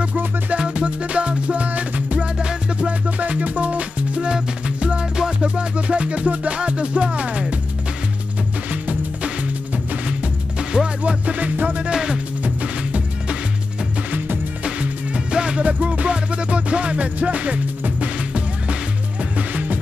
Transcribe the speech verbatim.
grooving down, touch the dance side. Rider in the place to make it move. Slip, slide, watch the ride, we'll take it to the other side. Right, watch the mix coming in. Sounds of the groove riding with a good timing, check it.